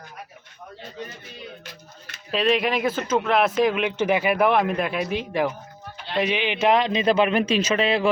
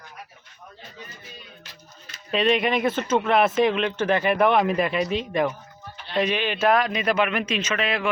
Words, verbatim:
এই যে এখানে কিছু টুকরা আছে, এগুলো একটু দেখাই দাও, আমি দেখাই দিই। দাও, এই যে এটা নিতে পারবেন তিনশো টাকা।